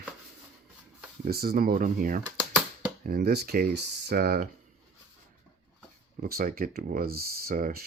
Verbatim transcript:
This is the modem here, and in this case, uh, looks like it was uh,